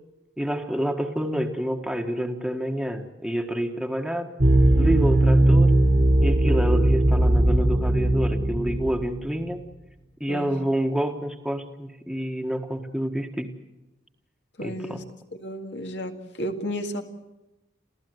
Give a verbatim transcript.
E lá, lá passou a noite, o meu pai durante a manhã ia para ir trabalhar, ligou o trator e aquilo, ela devia estar lá na zona do radiador, aquilo ligou a ventoinha e ela levou um golpe nas costas e não conseguiu desistir. E Pois, pronto. eu já eu conheço